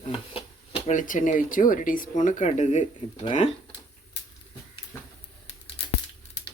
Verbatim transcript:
വെളിച്ചെണ്ണ ഒഴിച്ച് ഒരു ടീസ്പൂണ് കടുക് ഇട്ടുക.